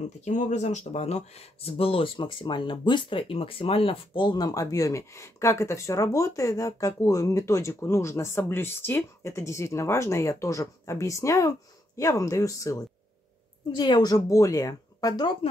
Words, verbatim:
таким образом, чтобы оно сбылось максимально быстро и максимально в полном объеме. Как это все работает, да, какую методику нужно соблюсти, это действительно важно, я тоже объясняю. Я вам даю ссылки, где я уже более подробно